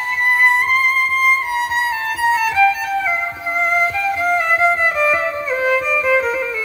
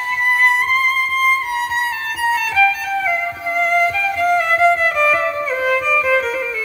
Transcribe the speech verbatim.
(no speech)